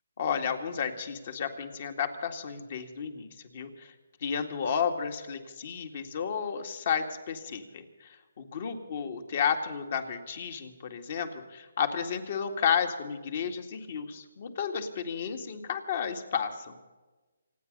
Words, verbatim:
Olha, alguns artistas já pensam em adaptações desde o início, viu? Criando obras flexíveis ou sites específicos. O grupo, o Teatro da Vertigem, por exemplo, apresenta em locais como igrejas e rios, mudando a experiência em cada espaço.